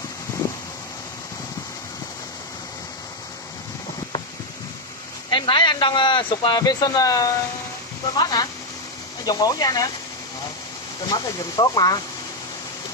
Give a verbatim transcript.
Em thấy anh đang sụp vi sinh Thermox hả? Anh dùng ổn cho anh hả? Thermox là dùng tốt mà.